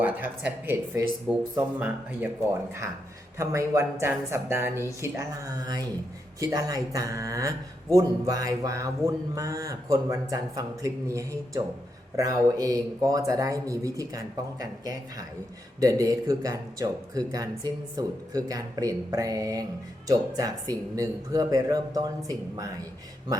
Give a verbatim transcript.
ทักแชทเพจ Facebook ส้มมะพยากรณ์ค่ะทำไมวันจันทร์สัปดาห์นี้คิดอะไรคิดอะไรจ้าวุ่นวายว้าวุ่นมากคนวันจันทร์ฟังคลิปนี้ให้จบเราเองก็จะได้มีวิธีการป้องกันแก้ไข The Date คือการจบคือการสิ้นสุดคือการเปลี่ยนแปลงจบจากสิ่งหนึ่งเพื่อไปเริ่มต้นสิ่งใหม่หมาย